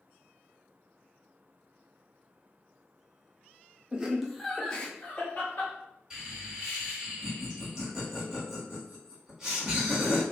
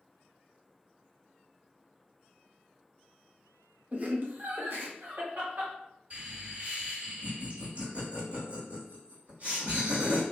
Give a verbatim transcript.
(no speech)